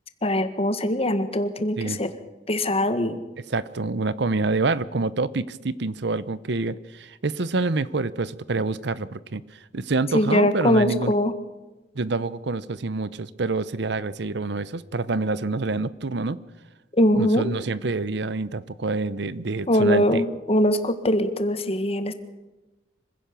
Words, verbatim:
A ver, ¿cómo sería? No todo tiene que Sí, ser pesado y... exacto, una comida de bar, como topics, tippings o algo que digan. Estos son los mejores, pero eso tocaría buscarlo porque estoy Sí, yo antojado, no pero no hay ningún. conozco, Yo tampoco conozco así muchos, pero sería la gracia ir a uno de esos para también hacer una salida nocturna, ¿no? No, so- no ujú, siempre de día y tampoco de, de, de zona del té. uno- unos coctelitos así bien